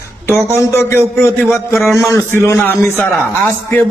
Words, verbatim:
তখন তো কেউ প্রতিবাদ করার মানুষ ছিল না আমি ছাড়া। আজকে